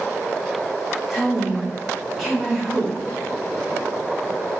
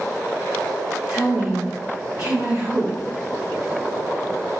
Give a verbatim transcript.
Tell me, can I hope?